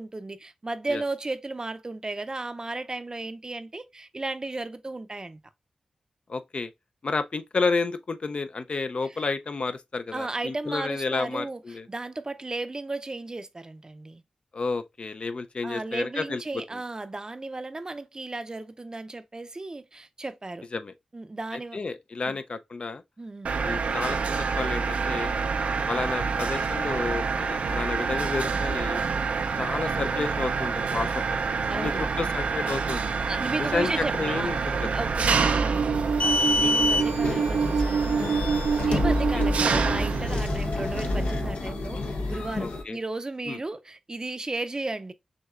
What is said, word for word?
ఉంటుంది. మధ్యలో యెస్. చేతులు మారుతూ ఉంటాయి గదా! ఆ మారే టైంలో ఏంటి అంటే ఇలాంటివి జరుగుతూ ఉంటాయంట. ఓకే. మరి ఆ పింక్ కలర్ ఎందుకుంటుంది? అంటే లోపల ఐటెమ్ మారుస్తారు ఆ! గదా! పింక్ ఐటెమ్ కలర్ అనేది ఎలా మారుస్తారు. మారుతుంది? దాంతో పాటు లేబెలింగ్ గూడా చేంజ్ జేస్తారంటండి. ఓకే. లేబుల్ ఆ! చేంజ్ చేస్తే గనక లేబెలింగ్ చే ఆ! తెలిసిపోతుంది. దాని వలన మనకి ఇలా జరుగుతుందని చెప్పేసి చెప్పారు. నిజమే. హ్మ్. దాని వ అయితే హ్మ్. ఇలానే కాకుండా హ్మ్. ఇప్పుడు చాలా సందర్భాల్లో ఏంటంటే పలానా ప్రదేశంలో మరి పలానా విధంగా జరుగుతుందని చాలా సర్క్యులేషన్ అవుతూ ఉంటుంది వాట్సాప్‌లో. అన్ని అవును. గ్రూప్‌లో సర్క్యులేట్ అవుతూ ఉంటుంది. అది మీకొక నిజానికి విషయం అక్కడ చెప్పనా? ఏమి జరగదు. ఒక చెప్పండి. ఆహ్, నేను ఈ మధ్య కాలంలో చూసాను. ఈ మధ్య కాలం కాదు. నా ఇంటర్ ఆ టైంలో రెండు వేల పద్దెనిమిది ఆ టైంలో గురువారం. ఓకే. ఈరోజు హ్మ్. మీరు ఇది షేర్ చేయండి.